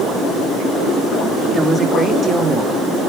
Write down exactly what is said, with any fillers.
There was a great deal more.